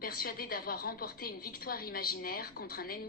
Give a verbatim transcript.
persuadé d'avoir remporté une victoire imaginaire contre un ennemi